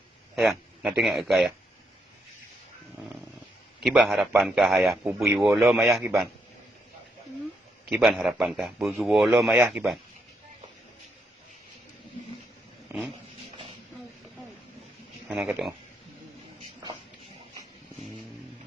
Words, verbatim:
Hayang, nadengar ke ayah? Kiban harapan kah ayah pubui wolo mayah kiban? Kiban harapan kah buzu wolo mayah kiban? Hmm? Mana kata?